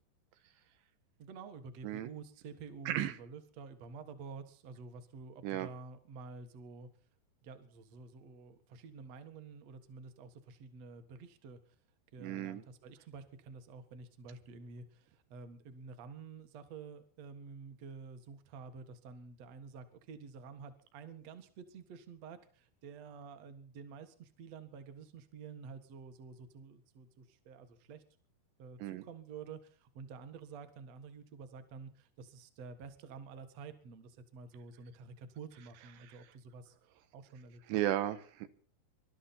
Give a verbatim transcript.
Genau, über Mhm. G P Us, C P Us, über Lüfter, über Motherboards, also was du, ob du Ja. da mal so, ja, so, so, so verschiedene Meinungen oder zumindest auch so verschiedene Berichte gelernt Mhm. hast. Weil ich zum Beispiel kenne das auch, wenn ich zum Beispiel irgendwie ähm, irgendeine RAM-Sache ähm, gesucht habe, dass dann der eine sagt, okay, diese RAM hat einen ganz spezifischen Bug, der äh, den meisten Spielern bei gewissen Spielen halt so, so, so, so, so, so schwer, also schlecht äh, Mhm. zukommen würde. Und der andere sagt dann, der andere YouTuber sagt dann, das ist der beste RAM aller Zeiten, um das jetzt mal so, so eine Karikatur zu machen. Also ob du sowas auch schon erlebt hast. Ja.